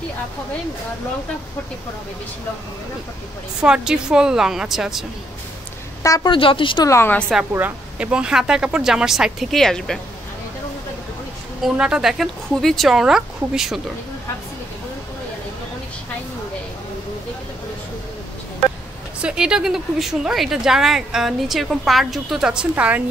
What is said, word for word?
Up হবে, লংটা চুয়াল্লিশ হবে, বেশি লং হবে না, চুয়াল্লিশ লং। আচ্ছা আচ্ছা, তারপর যথেষ্ট লং আছে আপুরা, এবং হাতার কাপড় জামার সাইড থেকেই আসবে। ওড়নাটা দেখেন খুবই চওড়া, খুবই সুন্দর। সো এটাও কিন্তু খুবই সুন্দর। এটা যারা নিচে এরকম পাড়যুক্ত চাচ্ছেন তারা